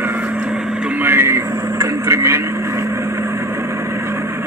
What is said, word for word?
to my countrymen.